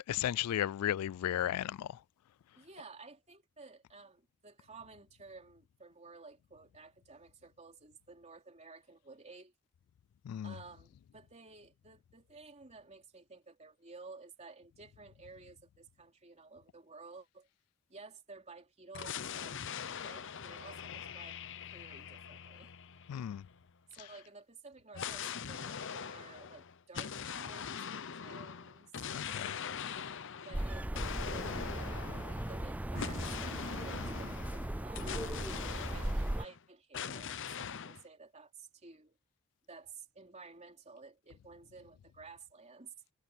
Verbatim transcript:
essentially a really rare animal. Yeah, I think that um, the common term for more like quote academic circles is the North American wood ape. Mm. Um, but they the, the thing that makes me think that they're real is that in different areas of this country and all over the world, yes, they're bipedal, but they also describe clearly differently. Mm. So like in the Pacific Northwest, like dark tones, but light hair, I say that that's too that's environmental. It, it blends in with the grasslands.